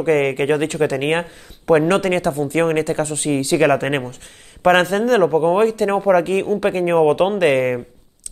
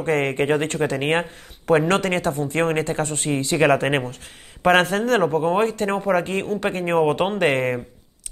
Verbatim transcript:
que, que yo he dicho que tenía, pues no tenía esta función, en este caso sí, sí que la tenemos. Para encender los Pokémon Boys tenemos por aquí un pequeño botón de,